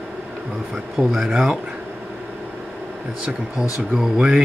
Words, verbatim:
Well, if I pull that out, that second pulse will go away.